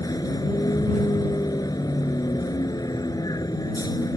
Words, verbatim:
(no speech)